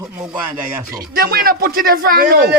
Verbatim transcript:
Mo go under your so. Then we not put it in front now.